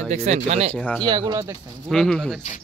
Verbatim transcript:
দেখছেন মানে ইয়াগুলো দেখছেন গুড়াগুলো দেখছেন